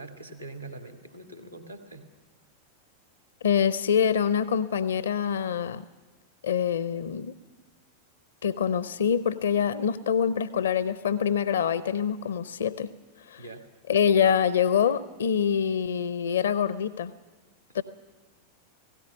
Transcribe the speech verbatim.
que se te venga a la mente con esto que me contaste. Eh, sí, era una compañera eh, que conocí porque ella no estuvo en preescolar, ella fue en primer grado, ahí teníamos como siete. Ya. Ella llegó y era gordita.